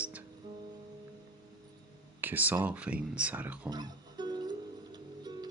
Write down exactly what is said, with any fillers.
که صاف این سر خم